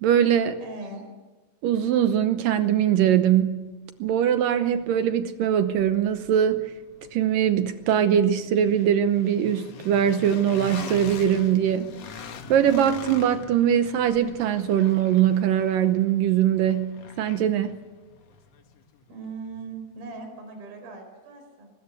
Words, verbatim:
Böyle uzun uzun kendimi inceledim. Bu aralar hep böyle bir tipime bakıyorum. Nasıl tipimi bir tık daha geliştirebilirim, bir üst versiyonuna ulaştırabilirim diye. Böyle baktım baktım ve sadece bir tane sorunum olduğuna karar verdim yüzümde. Sence ne? Hmm, ne? Bana göre gayet güzelsin.